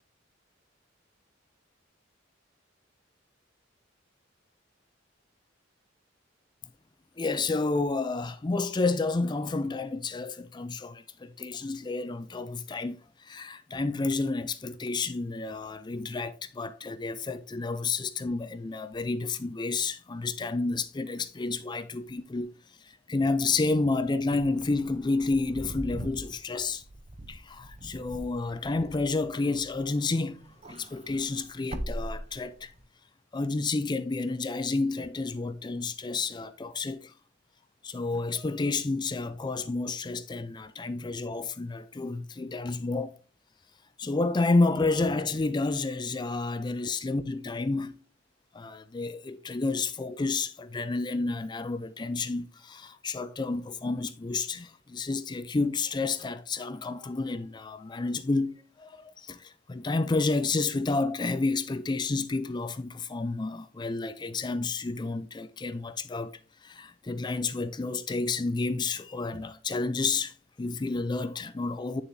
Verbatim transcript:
Yeah, so uh, most stress doesn't come from time itself, it comes from expectations layered on top of time. Time pressure and expectation uh, interact, but uh, they affect the nervous system in uh, very different ways. Understanding the split explains why two people can have the same uh, deadline and feel completely different levels of stress. So, uh, time pressure creates urgency, expectations create uh, threat. Urgency can be energizing, threat is what turns stress uh, toxic. So, expectations uh, cause more stress than uh, time pressure, often uh, two to three times more. So, what time uh, pressure actually does is uh, there is limited time. Uh, they, it triggers focus, adrenaline, uh, narrowed attention, short term performance boost. This is the acute stress that's uncomfortable and uh, manageable. When time pressure exists without heavy expectations, people often perform uh, well, like exams you don't uh, care much about, deadlines with low stakes, and games or uh, challenges. You feel alert, not over.